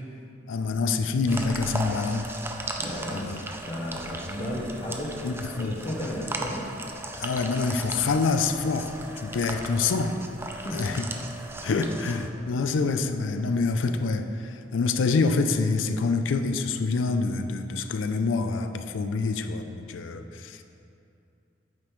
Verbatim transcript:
أما نوصفين لك سنبعي Alors maintenant, il faut khalas fort. Tu peux avec ton sang. Non, c'est vrai, c'est vrai. Non, mais en fait, ouais. La nostalgie, en fait, c'est, c'est quand le cœur, il se souvient de, de, de ce que la mémoire a parfois oublié, tu vois. Donc, euh,